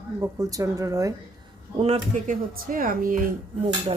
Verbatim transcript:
বকুলচন্দ্র রয়, ওনার থেকে হচ্ছে আমি এই মুগ ডাল